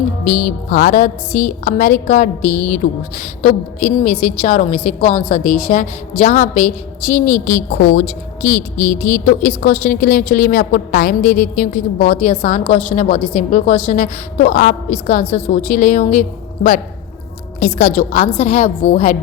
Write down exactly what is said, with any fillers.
B Bharat, सी America, D रूस। तो इनमें से चारों में से कौन सा देश है जहाँ पे चीनी की खोज की की थी। तो इस क्वेश्चन के लिए चलिए मैं आपको टाइम दे देती हूँ, क्योंकि बहुत ही आसान क्वेश्चन है, बहुत ही सिंपल क्वेश्चन है, तो आप इसका आंसर सोच ही ले होंगे, बट इसका जो आंसर है वो है